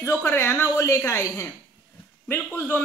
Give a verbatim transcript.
जो कर रहे हैं ना वो लेकर आए हैं, बिल्कुल जो